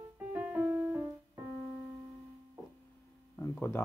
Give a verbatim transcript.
Încă o dată.